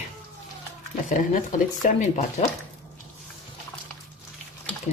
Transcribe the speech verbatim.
مثلا هنا تقدري تستعملي الباتر،